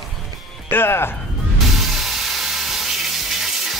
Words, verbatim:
Yeah.